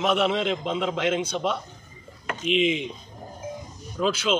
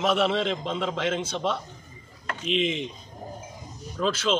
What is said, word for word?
సమాధానమే రేపు బందర్ బహిరంగ సభ. ఈ రోడ్ షో